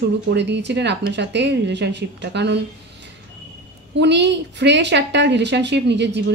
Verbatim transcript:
শুরু করে দিয়েছিলেন আপনার সাথে রিলেশনশিপটা, কারণ উনি ফ্রেশ একটা রিলেশনশিপ নিজের জীবনে